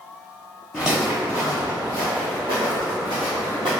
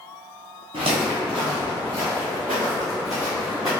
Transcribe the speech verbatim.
(no speech)